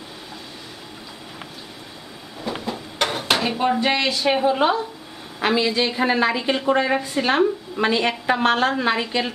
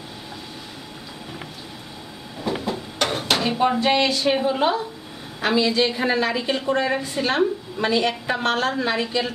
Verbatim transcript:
এই পর্যায়ে এসে হলো আমি এই যে এখানে নারকেল করে রাখছিলাম, মানে একটা মালার নারকেল